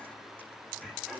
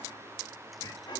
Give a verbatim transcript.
(no speech)